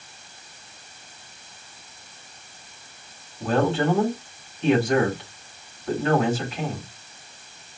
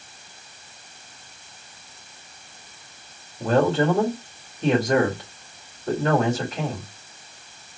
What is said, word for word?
"Well, gentlemen?" he observed, but no answer came.